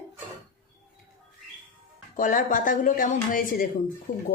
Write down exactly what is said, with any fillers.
কলার পাতাগুলো কেমন হয়েছে দেখুন, খুব